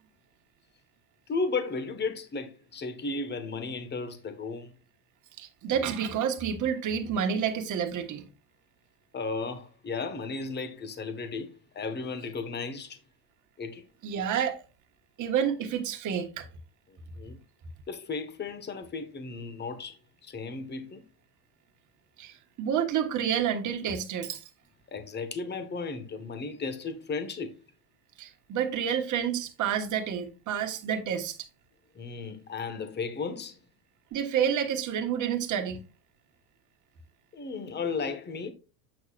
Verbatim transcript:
True, but value gets like shaky when money enters the room. That's because people treat money like a celebrity. Uh, yeah, money is like a celebrity. Everyone recognized it. Yeah, even if it's fake. Mhm. The fake friends and a fake not same people. Both look real until tasted. Exactly my point. Money tested friendship. But real friends pass the, ta- pass the test. Mm, and the fake ones? They fail like a student who didn't study. Mm, or like me?